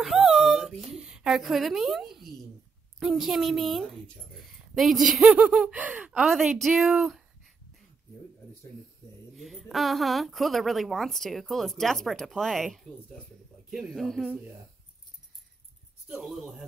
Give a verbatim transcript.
Oh, Arcula Bean and Kimmy Bean. They do. Oh, they do. Uh huh. Kula really wants to. Kula's desperate to play. Kula's desperate to play. Kimmy's obviously, yeah. Still a little hesitant.